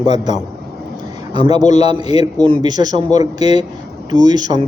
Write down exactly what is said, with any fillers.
সংবাদ দাও। আমরা বললাম এর কোন বিষয় সম্পর্কে তুই সংবাদ